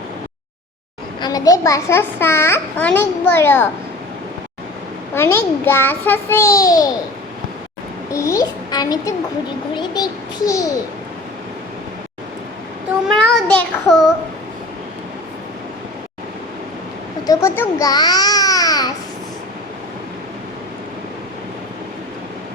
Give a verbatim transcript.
আমাদের বাসার ছাদ অনেক বড়, অনেক গাছ আছে। ইস, আমি তো ঘুরে ঘুরে দেখছি, তোমরাও দেখো কত কত গাছ।